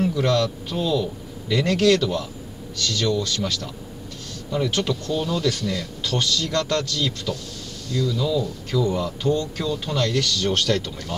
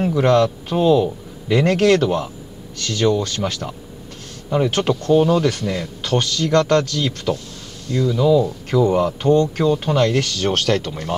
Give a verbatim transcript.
ラングラーとレネゲードは試乗しました。なのでちょっとこのですね、都市型ジープというのを今日は東京都内で試乗したいと思いま